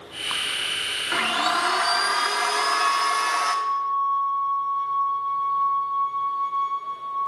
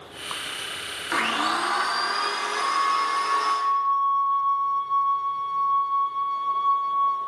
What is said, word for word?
(no speech)